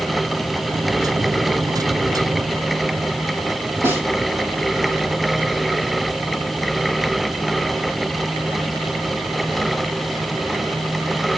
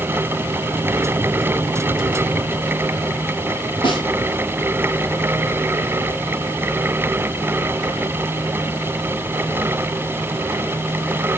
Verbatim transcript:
(no speech)